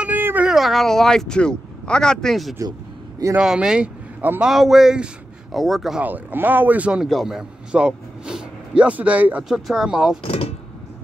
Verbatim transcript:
I'm not even here. I got a life too. I got things to do. You know what I mean? I'm always a workaholic. I'm always on the go, man. So yesterday I took time off.